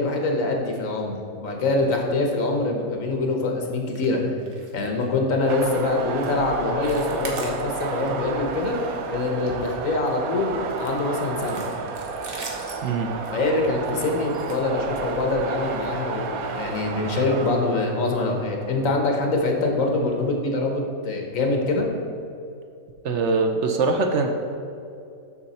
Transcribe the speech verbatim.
الوحيده اللي قدي في العمر، وبعد كده اللي تحتيه في العمر بيبقى بيني وبينه فرق سنين كتيره. يعني لما كنت انا لسه بقى ابتديت العب وهي لسه بروح بقى كده، اللي تحتيه على طول عنده مثلا سنه. امم فهي اللي كانت في سني بقدر اشوفها وبقدر اتعامل معاها، يعني بنشارك بعض معظم الاوقات. انت عندك حد في عيلتك برضه مرتبط بيه ترابط جامد كده؟ أه بصراحة كان